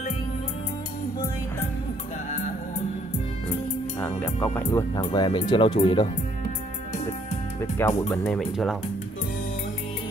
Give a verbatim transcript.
Ừ, hàng đẹp cao cạnh luôn, hàng về mình chưa lau chùi gì đâu, vết, vết keo bụi bẩn này mình chưa lau.